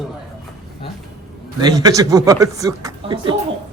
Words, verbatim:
Naiya siya pumasok.